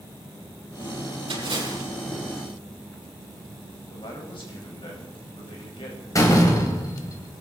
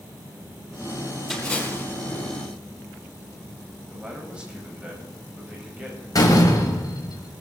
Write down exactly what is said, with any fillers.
The letter was given that, that they could get